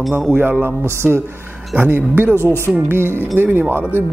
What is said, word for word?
uyarlanması, hani biraz olsun bir ne bileyim arada